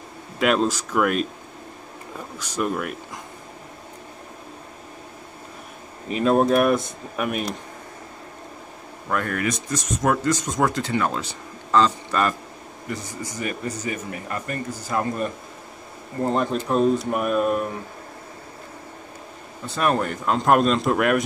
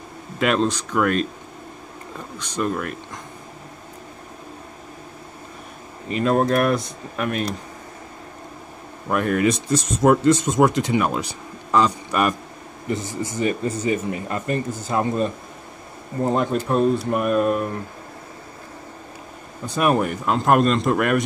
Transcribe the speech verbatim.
That looks great. That looks so great. You know what, guys? I mean, right here. This this was worth this was worth the ten dollars. I I this is this is it. This is it for me. I think this is how I'm gonna more likely pose my um a sound wave. I'm probably gonna put Ravaging